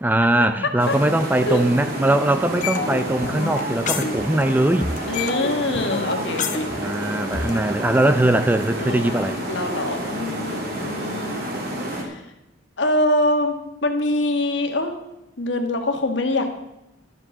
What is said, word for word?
อาเราก็ไม่ต้องไปตรงนะเราเราก็ไม่ต้องไปตรงข้างนอกสิเราก็ไปโผล่ข้างในเลยเออโอเคอาไปข้างในเลยอ่ะแล้วแล้วเธอล่ะเธอเธอเธอจะหยิบอะไรเราเหรอเออมันมีเออเงินเราก็คงไม่ได้อยาก